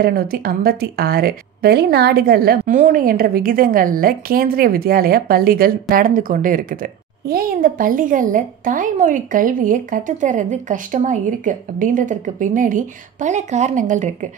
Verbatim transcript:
இருநூத்தி ஐம்பத்தி ஆறு. வெளிநாடுகள்ல மூணு என்ற விகிதங்கள்ல கேந்திரிய வித்யாலயா பள்ளிகள் நடந்து கொண்டு இருக்குது. ஏன் இந்த பள்ளிகள்ல தாய்மொழி கல்வியை கற்றுத்தரது கஷ்டமா இருக்கு அப்படின்றதற்கு பின்னாடி பல காரணங்கள் இருக்கு.